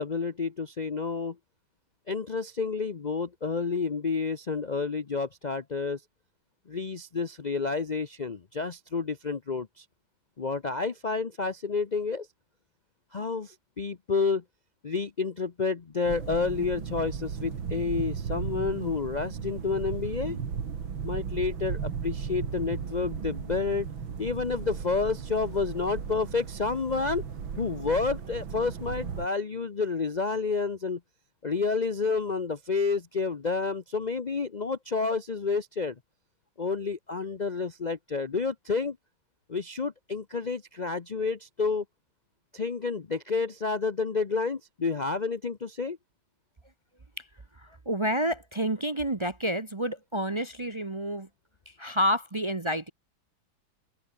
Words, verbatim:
ability to say no. Interestingly, both early M B As and early job starters reach this realization just through different routes. What I find fascinating is how people reinterpret their earlier choices with a someone who rushed into an M B A might later appreciate the network they built even if the first job was not perfect. Someone who worked at first might value the resilience and realism and the face gave them, so maybe no choice is wasted, only under reflected. Do you think we should encourage graduates to think in decades rather than deadlines? Do you have anything to say? Well, thinking in decades would honestly remove half the anxiety.